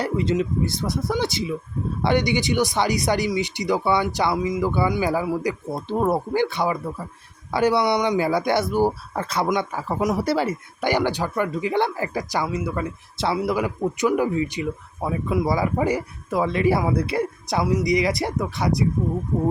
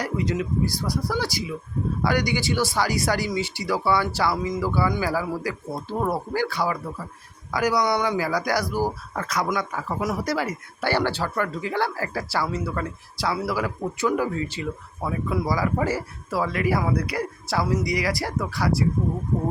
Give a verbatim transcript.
ওই জন্য পুলিশ প্রশাসনও ছিল। আর এদিকে ছিল সারি সারি মিষ্টি দোকান, চাউমিন দোকান, মেলার মধ্যে কত রকমের খাবার দোকান। আর এবং আমরা মেলাতে আসবো আর খাবো না তা কখনো হতে পারে? তাই আমরা ঝটপট ঢুকে গেলাম একটা চাউমিন দোকানে। চাউমিন দোকানে প্রচণ্ড ভিড় ছিল। অনেকক্ষণ বলার পরে তো অলরেডি আমাদেরকে চাউমিন দিয়ে গেছে, তো খাচ্ছি পুহু পুহু